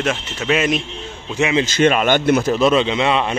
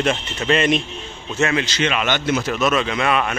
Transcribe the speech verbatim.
كده تتابعني وتعمل شير على قد ما تقدروا يا جماعه. انا